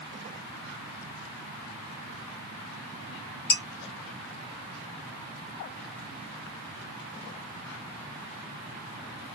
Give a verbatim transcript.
(no speech)